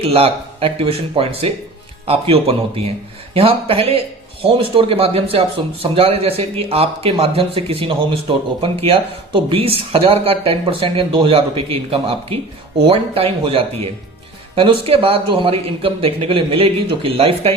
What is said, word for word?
Lakh activation point से आपकी open होती हैं। यहां पहले होम स्टोर के माध्यम से आप समझा रहे, जैसे कि आपके माध्यम से किसी ने होम स्टोर ओपन किया तो बीस हजार का टेन परसेंट या दो हजार रुपए की इनकम आपकी वन टाइम हो जाती है। देन उसके बाद जो हमारी इनकम देखने के लिए मिलेगी, जो कि लाइफ टाइम